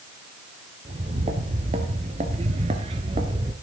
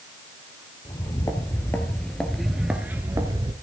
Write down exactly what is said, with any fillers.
(no speech)